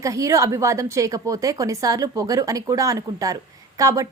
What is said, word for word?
ఇక హీరో అభివాదం చేయకపోతే కొన్నిసార్లు పొగరు అని కూడా అనుకుంటారు. కాబట్టి